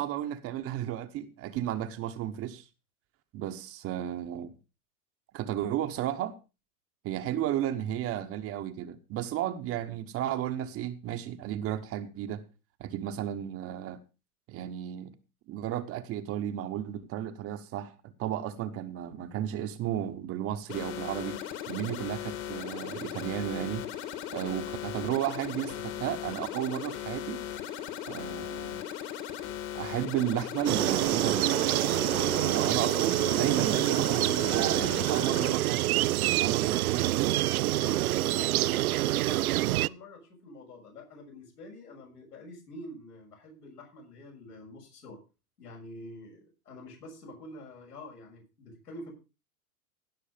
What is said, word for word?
صعب قوي انك تعملها دلوقتي، اكيد ما عندكش مشروم فريش. بس آه، كتجربه بصراحه هي حلوه، لولا ان هي غاليه قوي كده. بس بقعد يعني بصراحه بقول لنفسي ايه، ماشي اديك جربت حاجه جديده. اكيد مثلا آه، يعني جربت اكل ايطالي معمول بالطريقه الايطاليه الصح. الطبق اصلا كان ما ما كانش اسمه بالمصري او بالعربي، المنيو كلها كانت آه، ايطاليانو يعني. آه، وكتجربه بقى حاجه جديده استفدتها، انا اول مره في حياتي آه، احب اللحمه البيضاء. انا اصلا دايما دايما بكره اول مره جربت حاجه جديده. اول مره جربت حاجه جديده. انا اول مره اشوف الموضوع ده. لا انا بالنسبه لي انا بقالي سنين بحب اللحمه اللي هي النص سوا يعني. انا مش بس باكلها اه يعني بتتكلم في